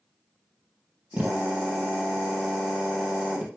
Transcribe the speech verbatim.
(no speech)